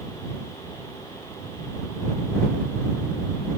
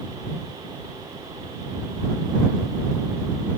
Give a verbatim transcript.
(no speech)